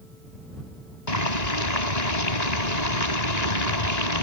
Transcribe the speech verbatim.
(no speech)